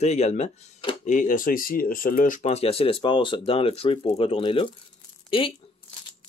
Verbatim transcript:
également. Et ça ici, celui-là, je pense qu'il y a assez d'espace dans le tray pour retourner là. Et